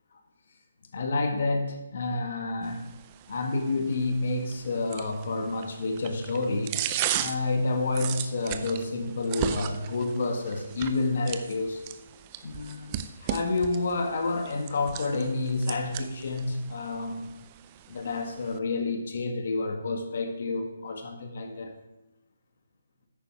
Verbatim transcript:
I like that. Uh, ambiguity makes uh, for a much richer story. Uh, it avoids uh, those simple uh, good versus evil narratives. Mm, have you uh, ever encountered any science fictions uh, that has uh, really changed your perspective or something like that?